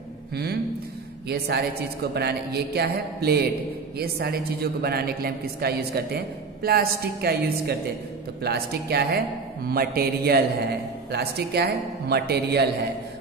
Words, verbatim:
हम्म ये सारे चीज को बनाने, ये क्या है प्लेट, ये सारे चीजों को बनाने के लिए हम किसका यूज करते हैं, प्लास्टिक का यूज करते हैं। तो प्लास्टिक क्या है, मटेरियल है, प्लास्टिक क्या है, मटेरियल है।